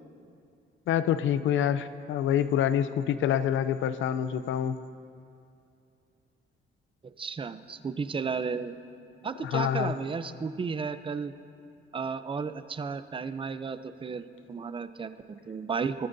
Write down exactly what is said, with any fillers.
मैं तो ठीक हूँ यार। वही पुरानी स्कूटी चला चला के परेशान हो चुका हूँ। अच्छा, स्कूटी चला रहे हो। हाँ तो क्या खराब है हाँ। यार, स्कूटी है कल। आ, और अच्छा टाइम आएगा तो फिर तुम्हारा क्या कहते हैं, बाइक